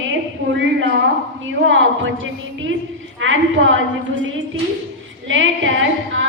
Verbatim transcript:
full of new opportunities and possibilities. Let us